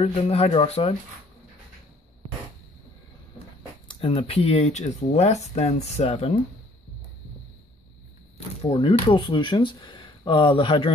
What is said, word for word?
than the hydroxide, and the pH is less than seven. For neutral solutions, uh, the hydrogen